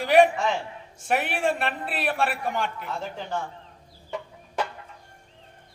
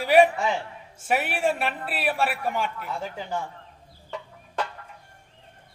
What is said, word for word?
செய்த நன்றியை மறக்க மாட்டேன்.